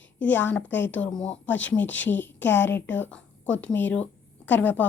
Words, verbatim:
ఇది ఆనపకాయ తురుము, పచ్చిమిర్చి, క్యారెట్, కొత్తిమీర, కరివేపాకు